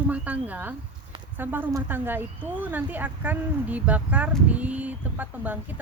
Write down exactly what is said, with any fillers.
rumah tangga. Sampah rumah tangga itu nanti akan dibakar di tempat pembangkit